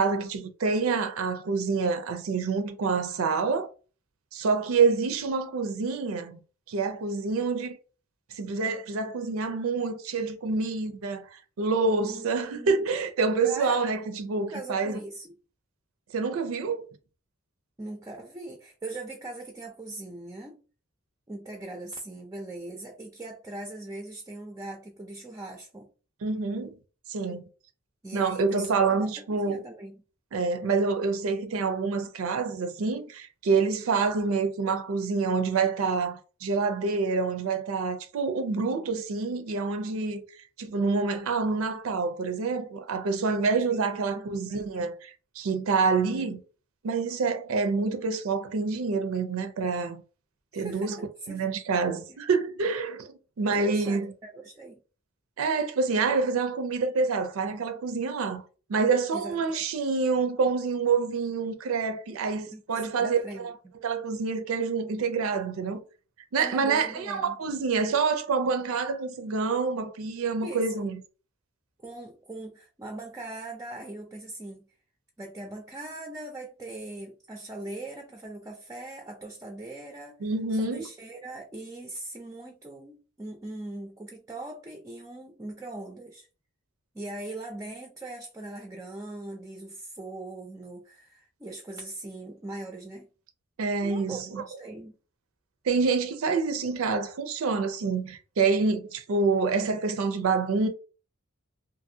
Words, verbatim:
casa que, tipo, tem a, a cozinha, assim, junto com a sala, só que existe uma cozinha, que é a cozinha onde se precisa, precisa cozinhar muito, cheia de comida, louça. Tem um pessoal, né, que, tipo, que faz... isso. Você nunca viu? Nunca vi. Eu já vi casa que tem a cozinha integrada assim, beleza, e que atrás, às vezes, tem um lugar, tipo, de churrasco. Uhum, sim. E Não, aí eu o tô pessoal falando, começa a cozinhar tipo... também. É, mas eu, eu sei que tem algumas casas, assim, que eles fazem meio que uma cozinha onde vai estar geladeira, onde vai estar, tipo, o bruto, assim, e é onde, tipo, no momento... Ah, no Natal, por exemplo, a pessoa, ao invés de usar aquela cozinha que tá ali... Mas isso é, é muito pessoal que tem dinheiro mesmo, né? Pra ter duas cozinhas dentro de casa. Mas, Interessante, eu gostei. é, tipo assim, ah, eu vou fazer uma comida pesada, faz naquela cozinha lá. Mas é só um Exato. lanchinho, um pãozinho, um ovinho, um crepe. Aí você pode Da fazer naquela, frente. naquela cozinha que é junto, integrado, entendeu? Né? É uma Mas boa né, nem é uma ideia. cozinha, é só tipo uma bancada com fogão, uma pia, uma Isso. coisinha. Com, com uma bancada, aí eu penso assim, vai ter a bancada, vai ter a chaleira para fazer o café, a tostadeira, Uhum. sanduicheira e, se muito, um, um cooktop e um micro-ondas. E aí lá dentro é as panelas grandes, o forno e as coisas assim maiores, né? É Uma boa, isso. gostei. Tem gente que faz isso em casa, funciona assim. Que aí, tipo, essa questão de bagunça.